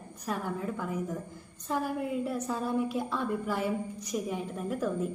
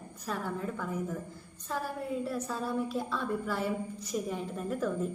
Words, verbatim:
സാറാമ്മയോട് പറയുന്നത്. സാറാമ്മയുടെ സാറാമ്മയ്ക്ക് ആ അഭിപ്രായം ശരിയായിട്ട് തന്നെ തോന്നി.